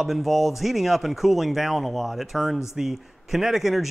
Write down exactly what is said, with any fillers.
involves heating up and cooling down a lot. It turns the kinetic energy